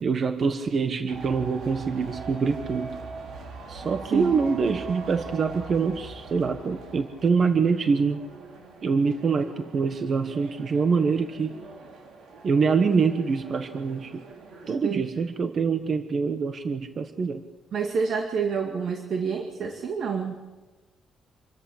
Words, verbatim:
eu já tô ciente de que eu não vou conseguir descobrir tudo. Só que eu não deixo de pesquisar porque eu não, sei lá, eu tenho um magnetismo. Eu me conecto com esses assuntos de uma maneira que eu me alimento disso praticamente. Todo dia, sempre que eu tenho um tempinho, eu gosto muito de pesquisar. Mas você já teve alguma experiência assim, não?